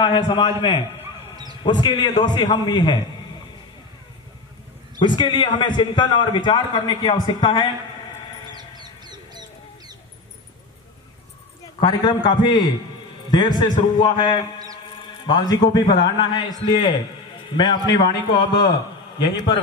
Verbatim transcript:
है समाज में, उसके लिए दोषी हम भी हैं। उसके लिए हमें चिंतन और विचार करने की आवश्यकता है। कार्यक्रम काफी देर से शुरू हुआ है, बाबूजी को भी पधारना है, इसलिए मैं अपनी वाणी को अब यहीं पर